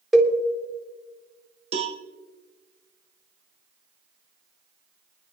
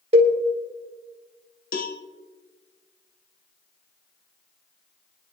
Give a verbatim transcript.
(no speech)